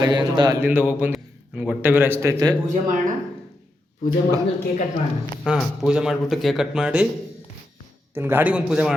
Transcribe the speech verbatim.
ಅಂತ ಅಲ್ಲಿಂದ ಹೋಗಿ ಬಂದು ನನಗೆ ಹೊಟ್ಟೆ ಬೇರೆ ಅಷ್ಟೈತೆ. ಪೂಜೆ ಮಾಡೋಣ, ಪೂಜೆ ಮಾಡಿ ಕೇಕ್ ಕಟ್ ಮಾಡೋಣ. ಹಾಂ, ಪೂಜೆ ಮಾಡಿಬಿಟ್ಟು ಕೇಕ್ ಕಟ್ ಮಾಡಿ ತಿನ್ನ ಗಾಡಿಗೆ ಒಂದು ಪೂಜೆ ಮಾಡೋಣ.